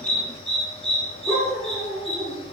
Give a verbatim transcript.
(no speech)